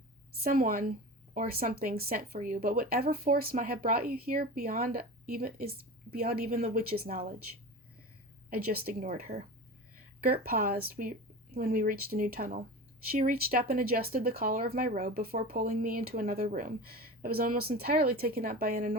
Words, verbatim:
someone or something sent for you, but whatever force might have brought you here beyond even is beyond even the witch's knowledge. I just ignored her. Gert paused we, when we reached a new tunnel. She reached up and adjusted the collar of my robe before pulling me into another room that was almost entirely taken up by an